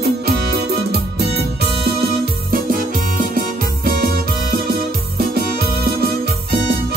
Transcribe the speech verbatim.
(no speech)